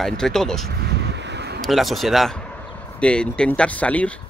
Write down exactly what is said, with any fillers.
entre todos, en la sociedad, de intentar salir